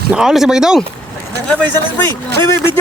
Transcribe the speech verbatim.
Nakaalis si Baydong. Naglabay sa lang, bay. Bay, bay, video.